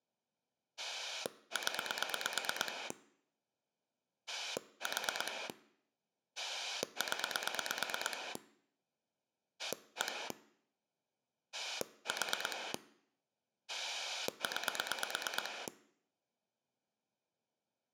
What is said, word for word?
(no speech)